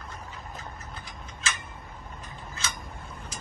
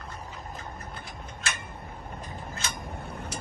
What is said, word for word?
(no speech)